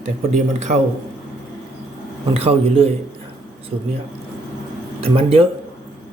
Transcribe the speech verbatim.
แต่พอดีมันเข้ามันเข้าอยู่เรื่อยสูตรนี้แต่มันเยอะ